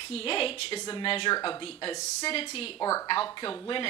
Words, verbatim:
pH is the measure of the acidity or alkalinity